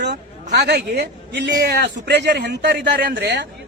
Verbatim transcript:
ಹಾಗಾಗಿ ಇಲ್ಲಿ ಸೂಪರ್ವೈಸರ್ ಎಂತರಿದ್ದಾರೆ ಅಂದ್ರೆ